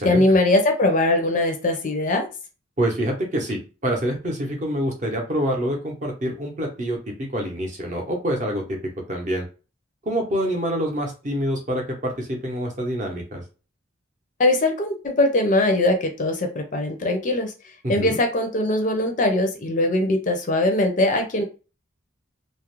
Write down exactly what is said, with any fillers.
¿Te Sí. animarías a probar alguna de estas ideas? Pues fíjate que sí, para ser específico me gustaría probarlo de compartir un platillo típico al inicio, ¿no? O pues algo típico también. ¿Cómo puedo animar a los más tímidos para que participen en estas dinámicas? Avisar con tiempo el tema ayuda a que todos se preparen tranquilos. Ujú. Empieza con turnos voluntarios y luego invita suavemente a quien